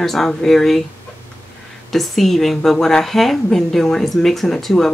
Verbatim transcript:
are very deceiving, but what I have been doing is mixing the two of them